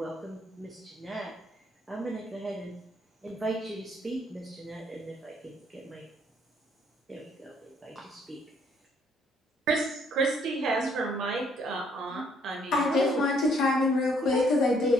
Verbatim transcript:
Welcome, Miss Jeanette. I'm going to go ahead and invite you to speak, Miss Jeanette, and if I can get my, there we go, invite you to speak. Chris, Christy has her mic uh, on. I mean, I just wanted to chime in real quick because I did